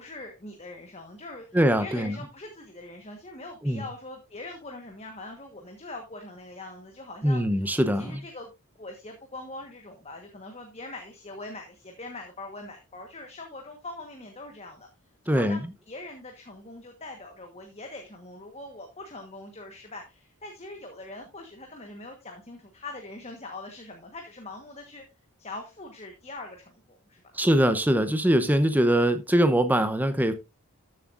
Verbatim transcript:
是你的人生，就是对呀，别人的对呀。人生不是自己的人生。其实没有必嗯。要说别人过成什么样儿，好像说我们就要过成那个样子。就好像嗯，是的。其实这个裹挟不光光是这种吧，就可能说别人买个鞋我也买个鞋，别人买个包儿我也买个包儿，就是生活中方方面面都是这样的。好对。像别人的成功就代表着我也得成功，如果我不成功就是失败。但其实有的人或许他根本就没有讲清楚他的人生想要的是什么，他只是盲目地去想要复制第二个成功，是吧？是的是的，就是有些人就觉得这个模板好像可以